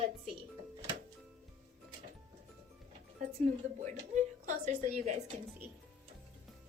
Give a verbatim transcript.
Let's see. Let's move the board a little closer so you guys can see.